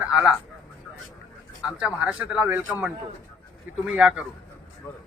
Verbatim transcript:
आला आमच्या महाराष्ट्र त्याला वेलकम म्हणतो की तुम्ही या करू.